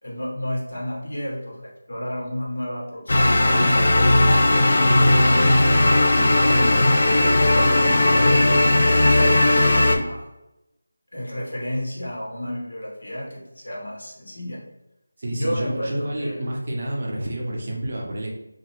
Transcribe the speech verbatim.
no, no están abiertos a explorar una nueva referencia a una bibliografía que te sea más sencilla. Sí, sí, Yo yo yo recuerdo igual que más que nada me refiero, por ejemplo, a ponerle